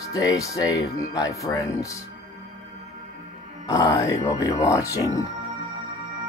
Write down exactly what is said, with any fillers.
Stay safe, my friends. I will be watching.